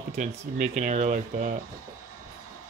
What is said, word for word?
competence to make an error like that.